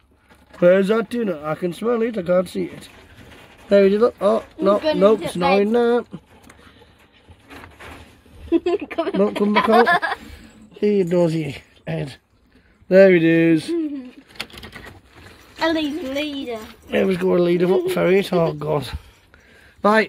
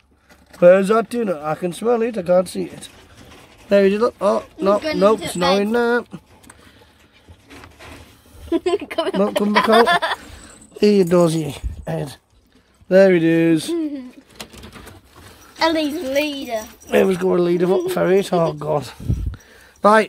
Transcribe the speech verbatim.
Where's that tuna? I can smell it, I can't see it. There it is, look. Oh, no, no, it's not in there. No, come back out. Here, dozy head. There it is. A leader, leader. There was going to lead him up the ferry. Oh, God. Right.